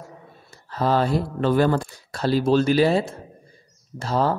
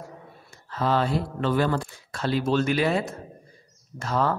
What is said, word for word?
हा आहे नवव्यामध्ये खाली बोल दिले आहेत दहा